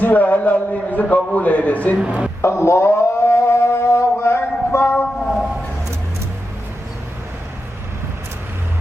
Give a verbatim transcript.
Ve helalliğimizi kabul eylesin. Allahu Ekber.